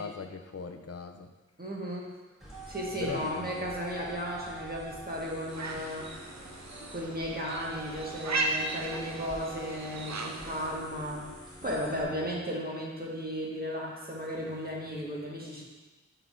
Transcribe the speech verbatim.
casa che fuori casa. Mm-hmm. Sì, sì, no, a me casa mia piace, mi piace stare con, con i miei cani, mi piace fare le mie cose in calma. Poi vabbè, ovviamente il momento di, di relax magari con gli amici, con gli amici